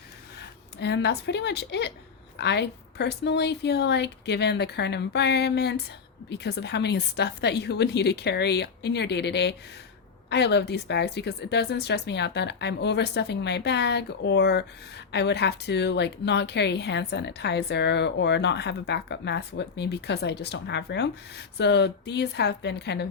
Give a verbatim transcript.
And that's pretty much it. I personally feel like, given the current environment, because of how many stuff that you would need to carry in your day-to-day, I love these bags because it doesn't stress me out that I'm overstuffing my bag, or I would have to like not carry hand sanitizer or not have a backup mask with me because I just don't have room. So these have been kind of